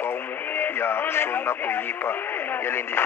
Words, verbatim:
kaumu ya sunna kuipa yale